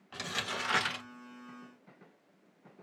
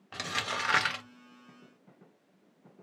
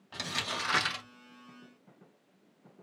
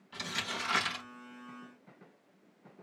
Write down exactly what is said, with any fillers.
(no speech)